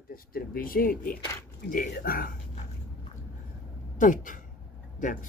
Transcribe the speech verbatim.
Tester B C. Deze. Tijd. Dex.